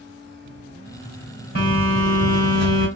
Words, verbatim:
(no speech)